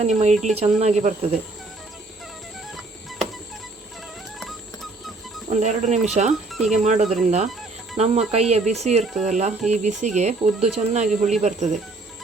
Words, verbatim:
ನಿಮ್ಮ ಇಡ್ಲಿ ಚೆನ್ನಾಗಿ ಬರ್ತದೆ. ಒಂದೆರಡು ನಿಮಿಷ ಹೀಗೆ ಮಾಡೋದ್ರಿಂದ ನಮ್ಮ ಕೈಯ ಬಿಸಿ ಇರ್ತದಲ್ಲ, ಈ ಬಿಸಿಗೆ ಉದ್ದು ಚೆನ್ನಾಗಿ ಹುಳಿ ಬರ್ತದೆ.